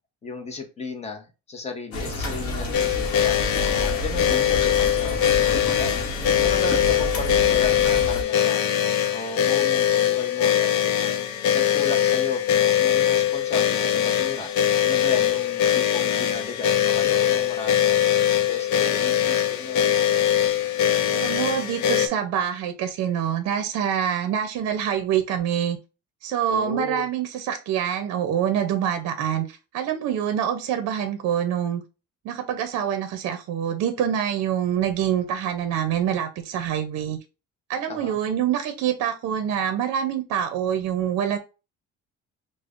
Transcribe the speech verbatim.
Yung disiplina sa sarili at sa sarili nating kaya gano'n din po sa pagka kumbaga meron ka bang partikular na karanasan o moment sa buhay mo na nagtulak sa'yo na mas maging responsable ka sa naturang. Ano ba 'yan, yung tipong dinadagan mo kayo, marami ng peste, isis, ganyan? Alam mo dito sa bahay kasi 'no, nasa national highway kami. So, Oh, maraming sasakyan, oo, na dumadaan. Alam mo 'yun, naobserbahan ko nung nakapag-asawa na kasi ako, dito na yung naging tahanan namin malapit sa highway. Alam mo oo. 'yun, yung nakikita ko na maraming tao, yung walang